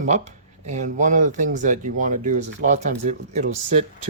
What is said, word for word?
up. And one of the things that you want to do is, is a lot of times it, it'll sit too